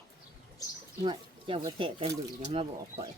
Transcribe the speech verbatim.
เจ้าประเทศกันอยู่ยังมาบอกข่อย